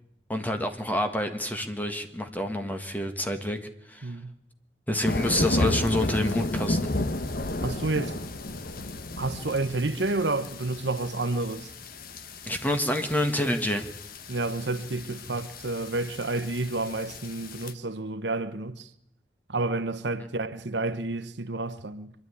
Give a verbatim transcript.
Und halt auch noch arbeiten zwischendurch, macht auch nochmal viel Zeit weg. Hm. Deswegen müsste das alles schon so unter dem Hut passen. Hast du jetzt, hast du einen IntelliJ oder benutzt du noch was anderes? Ich benutze eigentlich nur IntelliJ. Ja, sonst hätte ich dich gefragt, welche I D E du am meisten benutzt, also so gerne benutzt. Aber wenn das halt die einzige I D E ist, die du hast, dann